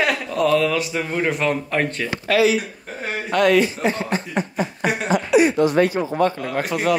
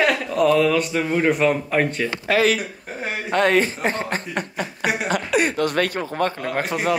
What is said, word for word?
Oh, dat was de moeder van Antje. Hey! Hey! Hey. Dat was een beetje ongemakkelijk, maar ik vond het wel